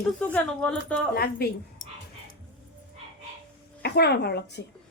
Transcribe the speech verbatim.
তো কেন বলো তো? লাগবেই। এখন আমার ভালো লাগছে।